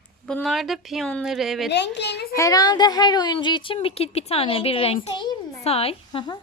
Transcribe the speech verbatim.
Bunlar da piyonları, evet. Renklerini sayayım. Herhalde her oyuncu için bir bir tane Renklerini bir renk. Say. Hı hı.